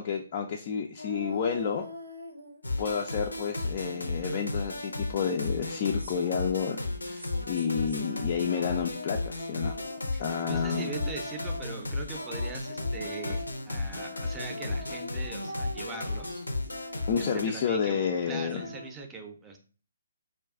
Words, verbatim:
que, aunque si, si vuelo, puedo hacer pues eh, eventos así tipo de, de circo y algo, y, y ahí me gano mi plata, ¿sí o no? Ah. No sé si evento de circo, pero creo que podrías este a, hacer que la gente, o sea, llevarlos. Un servicio de... Que, claro, un servicio de que